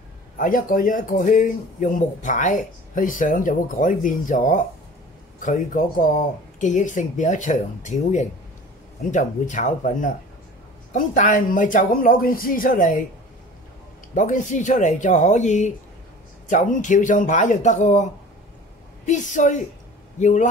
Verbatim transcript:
啊一個一個圈用木牌去上就會改變咗佢嗰個記憶性變咗長條形，咁就唔會炒粉啦。咁但係唔係就咁攞卷絲出嚟，攞卷絲出嚟就可以就咁翹上牌就得嘅喎，必須要拉。